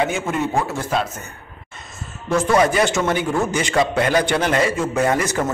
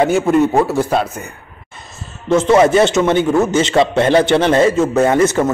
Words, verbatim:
जानिए पूरी रिपोर्ट विस्तार से। दोस्तों, अजय एस्ट्रोमनी गुरु देश का पहला चैनल है जो बयालीस